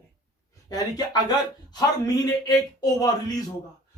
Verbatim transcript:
यानी कि अगर हर महीने एक ओवर रिलीज होगा